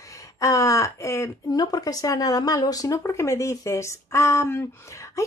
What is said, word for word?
uh, eh, no porque sea nada malo, sino porque me dices, um, ay,